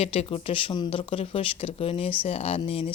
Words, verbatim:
কেটে কুটে সুন্দর করে পরিষ্কার করে নিয়েছে আর নিয়ে